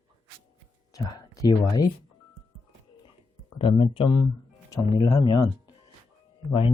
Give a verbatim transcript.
자, dy 그 다음에 좀 정리를 하면 y